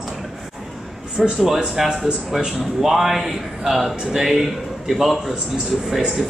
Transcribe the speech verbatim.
First of all, let's ask this question: why uh, today developers need to face different